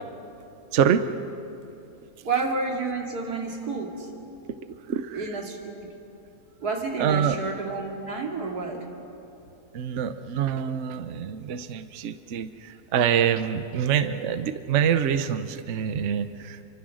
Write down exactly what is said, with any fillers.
Sorry? Why were you in so many schools? In a, was it in uh, a short amount of time or what? No, no, in the same city. I um, many, many reasons. Uh,